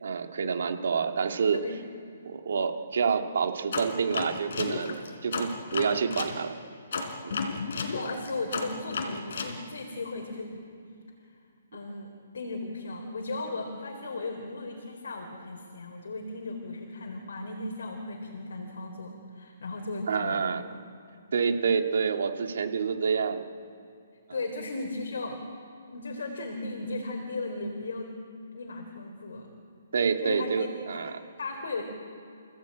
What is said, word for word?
呃，亏的蛮多，但是我我就要保持镇定嘛，就不能就不不要去管它了。不好意思，我做最最会就是嗯盯着股票。我只要我发现我有我有一天下午很闲，我就会盯着股市看的话，那天下午会频繁操作，然后就会亏。啊，对对对，我之前就是这样。对，就是你就是要你就是要镇定，即使它跌了，你也不要立马操作。对对，就啊。它会